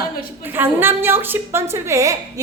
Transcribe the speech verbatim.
강남역 십 번 출구에